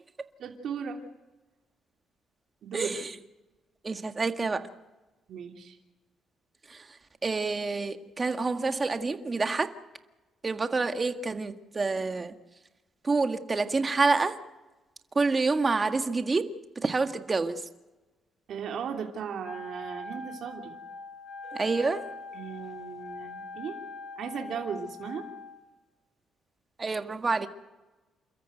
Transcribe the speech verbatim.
شطورة. دورك. ايش هسألك انا بقى. ماشي. إيه كان هو مسلسل قديم بيضحك. البطلة ايه كانت آه، طول التلاتين حلقة كل يوم مع عريس جديد بتحاول تتجوز. اه آه، ده بتاع هند صبري. ايوه آه، ايه عايزة اتجوز اسمها. ايوه برافو عليك.